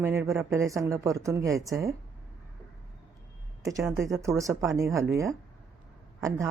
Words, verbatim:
मिनिटभर आपल्याला हे चांगलं परतून घ्यायचं आहे. त्याच्यानंतर इथं थोडंसं पाणी घालूया आणि दहा